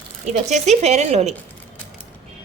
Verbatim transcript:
ఇది వచ్చేసి fair and lovely.